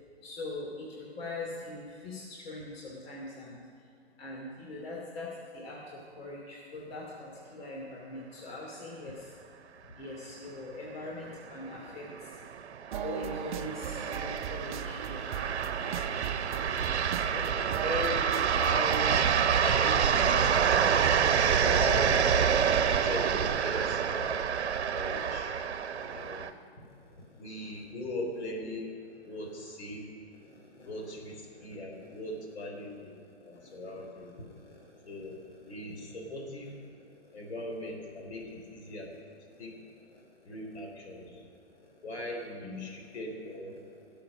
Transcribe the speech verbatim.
So it requires you fist strength sometimes, and and you know that's that is the act of courage for that particular environment. So I would say yes, yes, your environment can affect or influence your courage. Yeah. We grow up learning what's safe, what's risky, and what's valuable in our surroundings. So a supportive environment can make it easier to take brave actions, while a restricted one